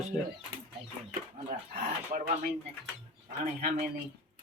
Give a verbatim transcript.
પડવા માંડ ને પાણી સામે નહીં